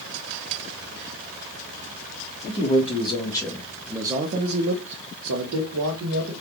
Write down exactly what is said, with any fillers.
He went to his own chair, and as often as he looked, saw Dick walking up